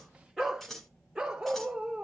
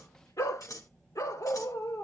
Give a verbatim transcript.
(no speech)